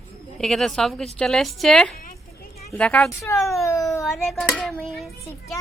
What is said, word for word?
এখানে সব কিছু চলে এসছে দেখাও।